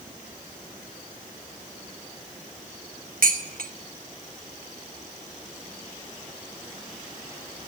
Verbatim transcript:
(no speech)